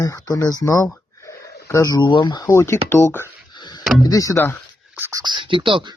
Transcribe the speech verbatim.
Хто не знав, кажу вам. О, тік-ток. Іди сюди. Тік-ток.